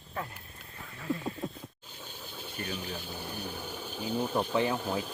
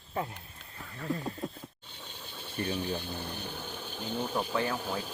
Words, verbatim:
สีเหลืองๆเมนูต่อไปเอาหอย